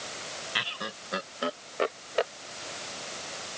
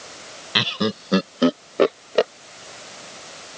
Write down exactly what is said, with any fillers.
(no speech)